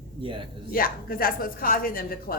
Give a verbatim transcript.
Yeah. Cause yeah, because that's what's causing them to close.